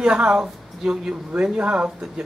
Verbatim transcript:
You have you, you when you have the,